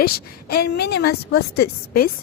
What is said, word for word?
and minimize wasted space